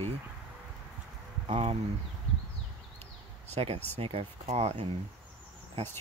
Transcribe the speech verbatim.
Um, second snake I've caught in the past